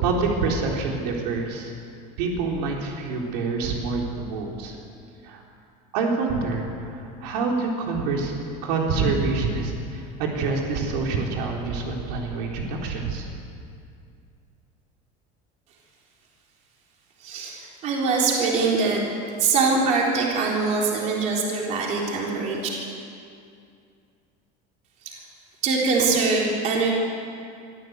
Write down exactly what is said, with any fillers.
Public perception differs. People might fear bears more than wolves. I wonder, how do convers- conservationists address these social challenges when planning reintroductions? I was reading that some Arctic animals even adjust their body temperature to conserve energy